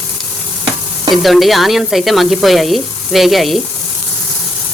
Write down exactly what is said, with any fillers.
ఇదండి ఆనియన్స్ అయితే మగ్గిపోయాయి, వేగాయి.